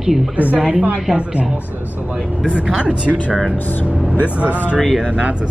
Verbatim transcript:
Q for riding SEPTA. Also, so like, this is kind of two turns. This is a street and then that's a